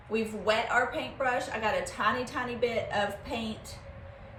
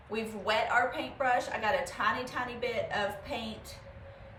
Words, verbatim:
We've wet our paintbrush. I got a tiny, tiny bit of paint